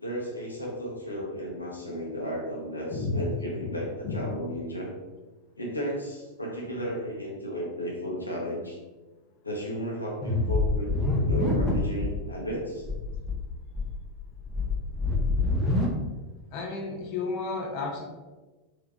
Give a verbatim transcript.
There's a subtle thrill in mastering the art of less and feeling like a travel ninja. It turns particularly into a playful challenge. Does humor help you cope with your packaging habits? I mean, humor absolutely.